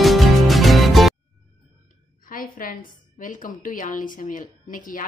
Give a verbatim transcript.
Hi friends, welcome to Yalini Samayal. இன்னைக்கு